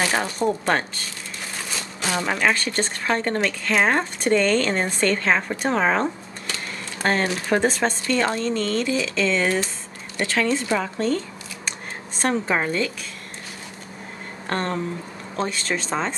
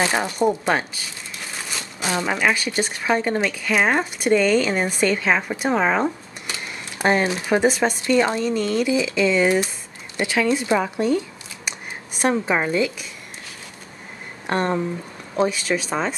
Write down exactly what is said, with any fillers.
I got a whole bunch. Um, I'm actually just probably going to make half today and then save half for tomorrow. And for this recipe, all you need is the Chinese broccoli, some garlic, um, oyster sauce,